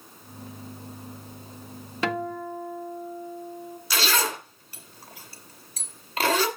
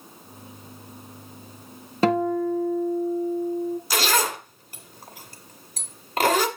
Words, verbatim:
(no speech)